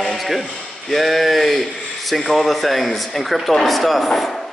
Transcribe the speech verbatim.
Sounds good. Yay! Sync all the things. Encrypt all the stuff.